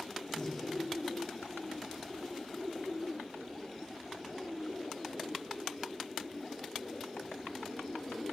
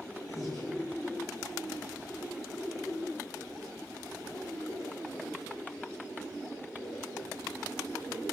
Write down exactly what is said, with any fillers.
(no speech)